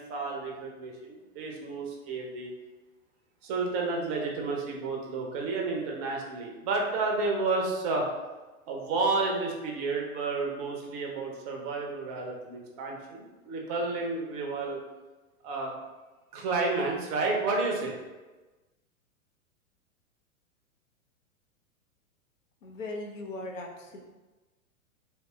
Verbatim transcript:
fall recognition. This moves gave the Sultanate legitimacy both locally and internationally. But uh, there was uh, a war in this period were mostly about survival rather than expansion. Repelling rival uh, climates, right? What do you say? Well, you are absolutely